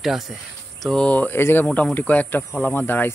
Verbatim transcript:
আছে। তো এই জায়গায় মোটামুটি কয়েকটা ফল আমার দাঁড়াইছে।